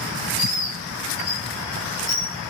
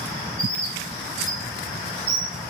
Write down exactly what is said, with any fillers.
(no speech)